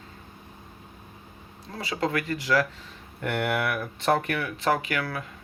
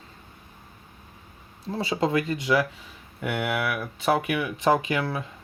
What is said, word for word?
No muszę powiedzieć, że całkiem, całkiem